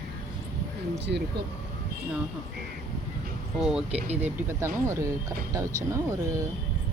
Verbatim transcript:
அஞ்சு இருக்கும். ஆஹா ஓகே, இது எப்படி பார்த்தாலும் ஒரு கரெக்டாக வச்சோன்னா ஒரு